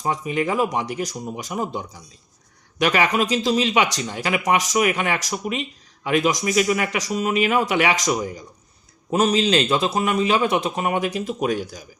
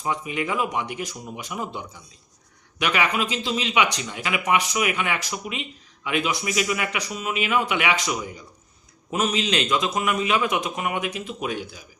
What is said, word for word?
পাঁচ মিলে গেল, বাঁ দিকে শূন্য বসানোর দরকার নেই। দেখো এখনও কিন্তু মিল পাচ্ছি না, এখানে পাঁচশো এখানে একশো কুড়ি, আর এই দশমিকের জন্য একটা শূন্য নিয়ে নাও, তাহলে একশো হয়ে গেল। কোনো মিল নেই, যতক্ষণ না মিল হবে ততক্ষণ আমাদের কিন্তু করে যেতে হবে।